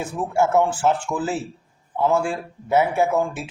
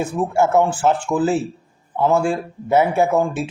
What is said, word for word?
Facebook account search করলেই আমাদের bank account details